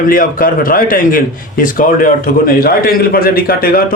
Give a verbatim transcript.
Family of curve right angle is called orthogonal. Right angle पर यदि काटेगा तो